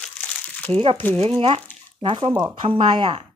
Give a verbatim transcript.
ผีกับผีอย่างเงี้ยนะก็บอกทำไมอ่ะ